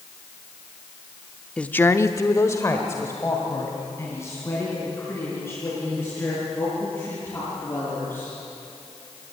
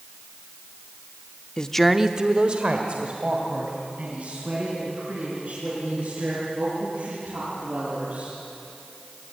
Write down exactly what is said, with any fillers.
His journey through those heights was awkward, and he sweated and cringed when he disturbed local treetop dwellers.